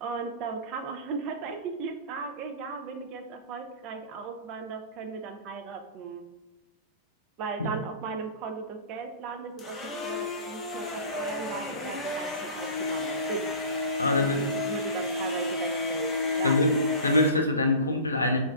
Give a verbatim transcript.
Und dann kam auch schon tatsächlich die Frage, ja, wenn du jetzt erfolgreich auswanderst, können wir dann heiraten? Weil dann auf meinem Konto das Geld landet und das nicht mehr versteuern lassen. Ah, dann würde das teilweise wechseln. Ja. Dann würdest du deinem Kumpel eine